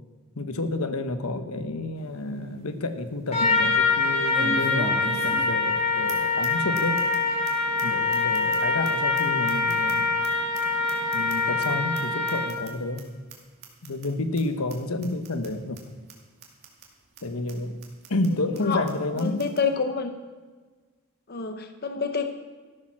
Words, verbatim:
Nhưng cái chỗ tôi gần đây là có cái bên cạnh cái khu tập này có cái khu nhỏ sẵn để tắm sục ấy, để, để tái tạo sau khi mình, mình tập xong thì chỗ cậu có cái đấy. Bên pê tê có hướng dẫn cái phần đấy rồi. Tại vì tôi cũng không dành cái đấy lắm. Bên pê tê cũng mình, ờ, bên pê tê